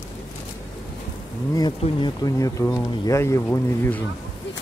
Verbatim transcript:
Нету, нету, нету. Я его не вижу.